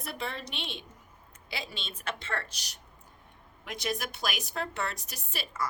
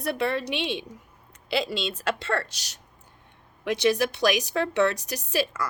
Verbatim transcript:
does a bird need? It needs a perch, which is a place for birds to sit on.